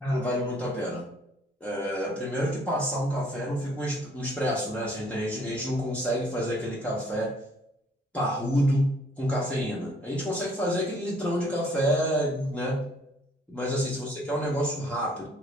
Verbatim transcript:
Cara, vale muito a pena. É, primeiro que passar um café não fica um es- um expresso, né? Assim, tem- a gente, a gente não consegue fazer aquele café parrudo com cafeína. A gente consegue fazer aquele litrão de café, né? Mas assim, se você quer um negócio rápido,